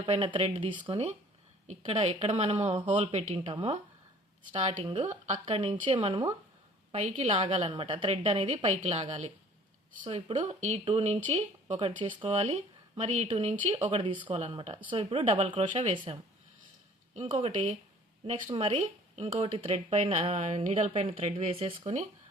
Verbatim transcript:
పైన థ్రెడ్ తీసుకొని ఇక్కడ ఎక్కడ మనము హోల్ పెట్టింటామో స్టార్టింగ్ అక్కడి నుంచే మనము పైకి లాగాలన్నమాట. థ్రెడ్ అనేది పైకి లాగాలి. సో ఇప్పుడు ఈ టూ నుంచి ఒకటి చేసుకోవాలి, మరి ఈ టూ నుంచి ఒకటి తీసుకోవాలన్నమాట. సో ఇప్పుడు డబల్ క్రోషా వేసాము. ఇంకొకటి నెక్స్ట్ మరి ఇంకొకటి థ్రెడ్ పైన నీడల్ పైన థ్రెడ్ వేసేసుకొని